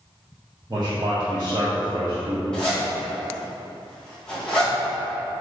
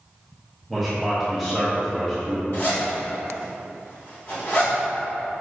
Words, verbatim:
Much ought to be sacrificed to it.